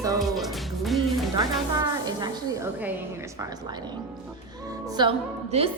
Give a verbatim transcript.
so gloomy and dark outside, it's actually okay in here as far as lighting. So this